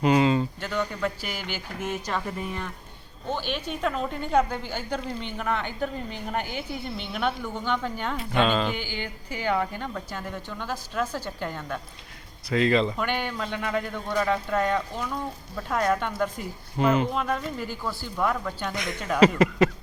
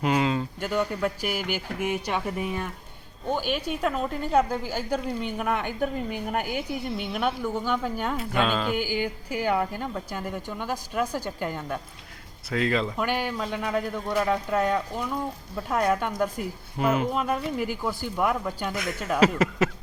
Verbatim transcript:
ਹੂੰ ਜਦੋਂ ਆ ਕੇ ਬੱਚੇ ਵੇਖ ਗਏ ਚੱਕਦੇ ਆ ਉਹ ਇਹ ਚੀਜ਼ ਤਾਂ ਨੋਟ ਹੀ ਨਹੀਂ ਕਰਦੇ ਵੀ ਇੱਧਰ ਵੀ ਮੀਂਗਣਾ ਇੱਧਰ ਵੀ ਮੀਂਗਣਾ ਇਹ ਚੀਜ਼ ਮੀਂਗਣਾ ਤੇ ਲੁਕੀਆਂ ਪਈਆਂ ਜਾਨੀ ਕਿ ਇੱਥੇ ਆ ਕੇ ਨਾ ਬੱਚਿਆਂ ਦੇ ਵਿੱਚ ਉਹਨਾਂ ਦਾ ਸਟ੍ਰੈਸ ਚੱਕਿਆ ਜਾਂਦਾ। ਸਹੀ ਗੱਲ। ਹੁਣ ਇਹ ਮੱਲਣ ਵਾਲਾ ਜਦੋਂ ਗੋਰਾ ਡਾਕਟਰ ਆਇਆ ਉਹਨੂੰ ਬਿਠਾਇਆ ਤਾਂ ਅੰਦਰ ਸੀ ਪਰ ਉਹ ਆਂਦਾ ਵੀ ਮੇਰੀ ਕੁਰਸੀ ਬਾਹਰ ਬੱਚਿਆਂ ਦੇ ਵਿੱਚ ਢਾ ਦਿਓ